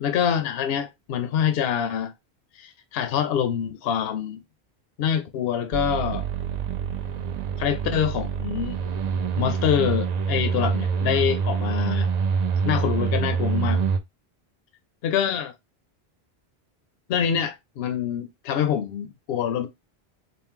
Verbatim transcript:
แล้วก็หนังเรื่องเนี้ยมันค่อนข้างจะถ่ายทอดอารมณ์ความน่ากลัวแล้วก็คาแรคเตอร์ของมอนสเตอร์ไอตัวหลักเนี่ยได้ออกมาหน้าขนลุกแล้วก็น่ากลัวมากแล้วก็เรื่องนี้เนี่ยมันทำให้ผมกลัว